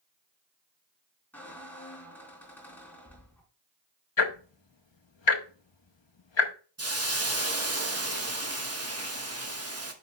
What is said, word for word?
(no speech)